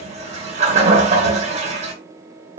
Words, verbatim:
(no speech)